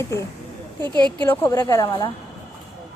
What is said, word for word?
ठीक आहे, एक किलो खोबरं करा मला.